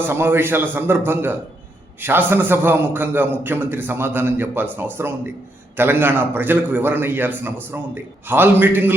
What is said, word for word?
సమావేశాల సందర్భంగా శాసనసభ ముఖంగా ముఖ్యమంత్రి సమాధానం చెప్పాల్సిన అవసరం ఉంది. తెలంగాణ ప్రజలకు వివరణ ఇవ్వాల్సిన అవసరం ఉంది. హాల్ మీటింగులు